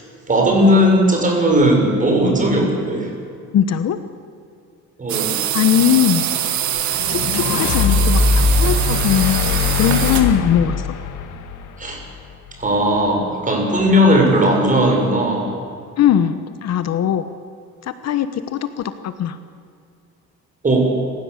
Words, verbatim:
맛없는 짜장면은 먹어본 적이 없는데. 진짜로? 어, 아니, 촉촉하지 않고 막 따뜻하고 그런 짜장면 안 먹어봤어. 아, 약간 똠면을 별로 안 좋아하는구나. 응. 아, 너 짜파게티 꾸덕꾸덕 하구나. 어,